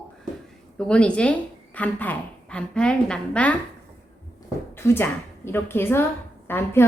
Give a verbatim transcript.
요건 이제 반팔, 반팔, 남방 두 장 이렇게 해서 남편